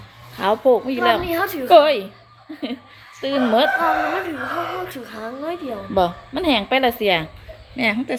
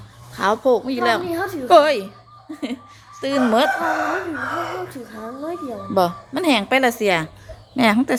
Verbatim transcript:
ขาวโผล่อีกแล้วเฮ้ยตื่นหมดมันถือเขาถือหางน้อยเดียวบ่มันแห้งไปละเสียเนี่ยตั้งแต่